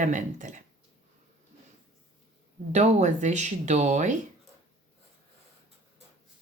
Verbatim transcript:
elementele. douăzeci și doi